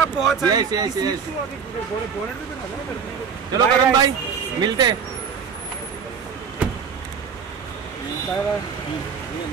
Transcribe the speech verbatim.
बहुत सारी yes, yes, yes. चलो करण भाई मिलते हैं।